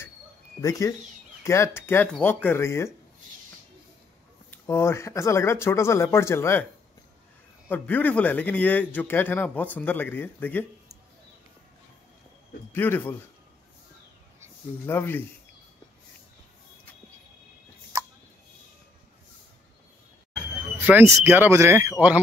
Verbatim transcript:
देखिए cat cat walk कर रही है और ऐसा लग रहा है छोटा सा लेपर्ड चल रहा है और ब्यूटीफुल है। लेकिन ये जो कैट है ना बहुत सुंदर लग रही है, देखिए ब्यूटीफुल, लवली। फ्रेंड्स ग्यारह बज रहे हैं और हम